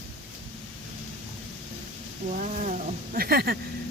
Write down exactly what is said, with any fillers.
Wow.